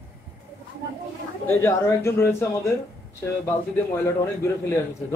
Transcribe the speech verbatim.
এই যে আরো একজন রয়েছে আমাদের, সে বালতি দিয়ে ময়লাটা অনেক দূরে ফেলে আসছে।